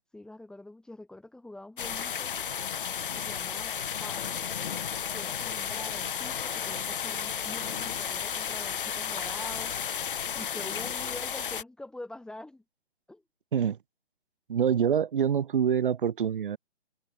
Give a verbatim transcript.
Sí, la recuerdo mucho. Y recuerdo que jugaba un jueguito que se llamaba Barbie, que era como un dragoncito que tenía unas piernas bien y también era un dragoncito morado. Y que hubo un nivel del que nunca pude pasar. No, yo, la, yo no tuve la oportunidad